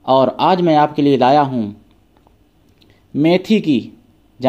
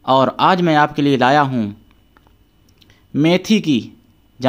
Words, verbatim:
और आज मैं आपके लिए लाया हूँ मेथी की